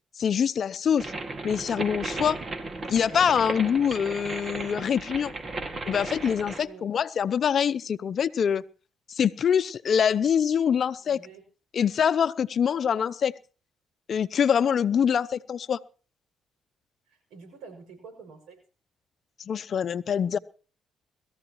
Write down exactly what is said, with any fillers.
C'est juste la sauce. Mais l'escargot en soi, il a pas un goût, heu, répugnant. Bah, en fait, les insectes, pour moi, c'est un peu pareil. C'est qu'en fait, heu, c'est plus la vision de l'insecte et de savoir que tu manges un insecte, heu, que vraiment le goût de l'insecte en soi. Et du coup, tu as goûté quoi comme insecte? Franchement, je pourrais même pas te dire.